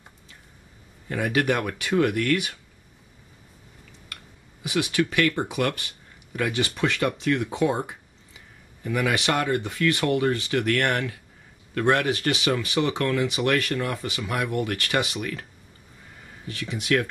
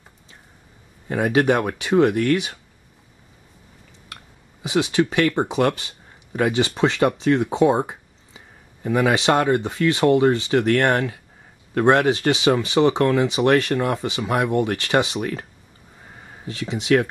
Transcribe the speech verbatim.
And I did that with two of these. This is two paper clips that I just pushed up through the cork. And then I soldered the fuse holders to the end. The red is just some silicone insulation off of some high voltage test lead. As you can see, I've